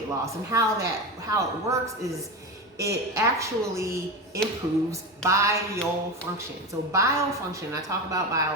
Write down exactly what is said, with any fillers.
loss. And how that, how it works is it actually improves biofunction. So biofunction, I talk about bio